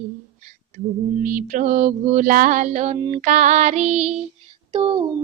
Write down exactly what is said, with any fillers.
তুমি প্রভু লালনকারী তুমি